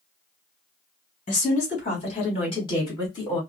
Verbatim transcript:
As soon as the prophet had anointed David with the oil,